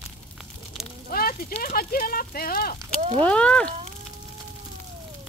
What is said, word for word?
와, 뒤쪽에 같이 연락해요. 와.